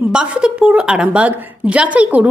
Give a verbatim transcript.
বাসুদেবপুর আরামবাগ যাচাই করুন।